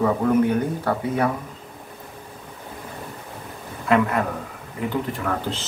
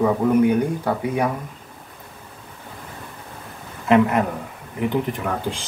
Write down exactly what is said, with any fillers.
dua puluh mili tapi yang ml itu tujuh ratus.